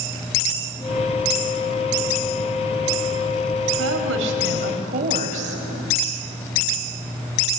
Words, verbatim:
Published them, of course.